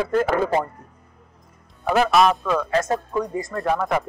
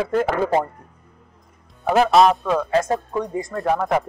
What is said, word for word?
से अगले पॉइंट की, अगर आप ऐसा कोई देश में जाना चाहते